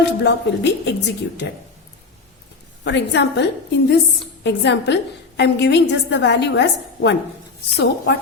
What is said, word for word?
block will be executed. For example, in this example, I am giving just the value as one. So what